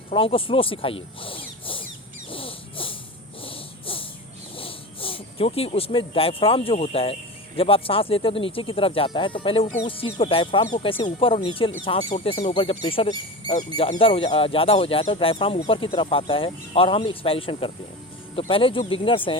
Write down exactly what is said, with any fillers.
थोड़ा उनको स्लो सिखाइए, क्योंकि उसमें डायफ्राम जो होता है, जब आप सांस लेते हो तो नीचे की तरफ जाता है, तो पहले उनको उस चीज़ को, डायफ्राम को कैसे ऊपर और नीचे सांस छोड़ते समय ऊपर जब प्रेशर अंदर हो ज़्यादा हो जाता है तो डायफ्राम ऊपर की तरफ आता है और हम एक्सपायरेशन करते हैं। तो पहले जो बिगनर्स हैं